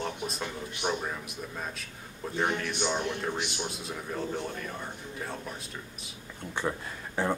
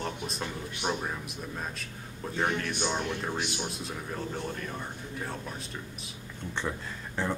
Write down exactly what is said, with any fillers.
up with some of those programs that match what their needs are, what their resources and availability are to help our students. Okay. And